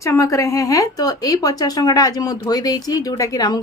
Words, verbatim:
चमक रहे हैं। तो यही पचास टंका आज मुझे धोई देछि जोटा कि राम